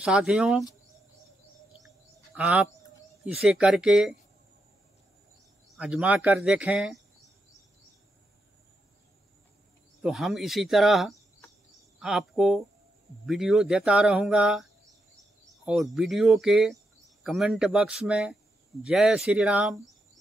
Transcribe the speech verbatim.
साथियों, आप इसे करके आजमा कर देखें तो हम इसी तरह आपको वीडियो देता रहूँगा और वीडियो के कमेंट बॉक्स में जय श्री राम